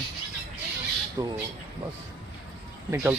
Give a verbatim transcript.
तो बस निकल